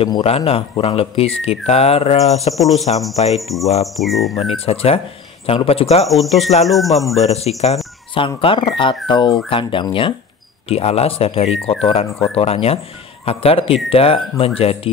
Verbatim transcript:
jemuran. Nah, kurang lebih sekitar sepuluh sampai dua puluh menit saja. Jangan lupa juga untuk selalu membersihkan sangkar atau kandangnya, dialas dari kotoran-kotorannya agar tidak menjadi